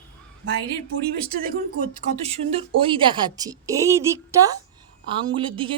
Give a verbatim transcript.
বাইরের পরিবেশটা দেখুন কত সুন্দর। ওই দেখাচ্ছি এই দিকটা আঙ্গুলের দিকে